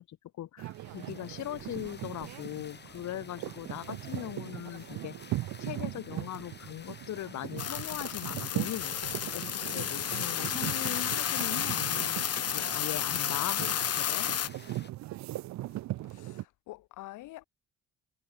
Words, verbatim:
조금 보기가 싫어지더라고. 그래 가지고 나 같은 경우는 되게 책에서 영화로 본 것들을 많이 선호하진 않아. 너무 어렸을 때 못하는 선호하기는 해. 아예 안 봐. 뭐 그래? 뭐 아예